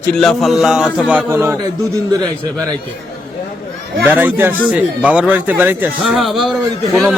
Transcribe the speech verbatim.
চিল্লা ফাল্লা অথবা কোনো দুদিন ধরে আইছে বেড়াইতে বেড়াইতে আসছে বাবার বাড়িতে বেড়াইতে আসছে। হ্যাঁ বাবার বাড়িতে।